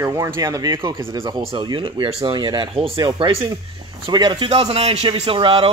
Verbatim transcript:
warranty on the vehicle because it is a wholesale unit. We are selling it at wholesale pricing. So we got a two thousand nine Chevy Silverado.